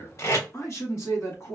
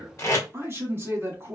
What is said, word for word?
I shouldn't say that quite.